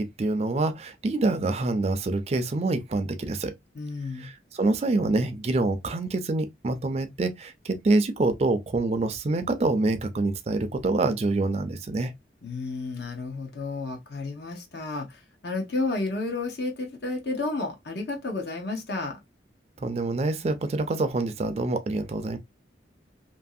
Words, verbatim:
っていうのは、リーダーが判断するケースも一般的です。うん。その際はね、議論を簡潔にまとめて、決定事項と今後の進め方を明確に伝えることが重要なんですね。うーん、なるほど、わかりました。あの、今日はいろいろ教えていただいてどうもありがとうございました。とんでもないです。こちらこそ本日はどうもありがとうございます。